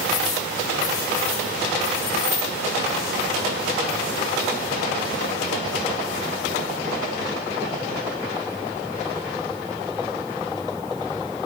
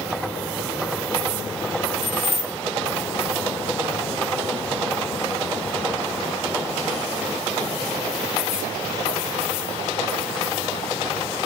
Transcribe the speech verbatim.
(no speech)